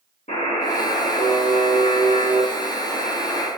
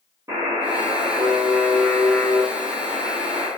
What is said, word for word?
(no speech)